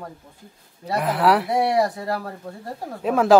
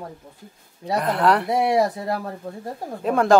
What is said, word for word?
Mariposita. Mira, hasta las ideas, era mariposita. Esto no es. He mandado